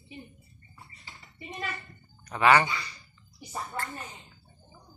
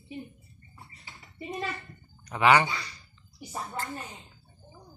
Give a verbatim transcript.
Sini. Sini nah. Abang. Bisa banget.